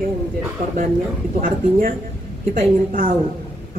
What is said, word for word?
yang menjadi korbannya. Itu artinya kita ingin tahu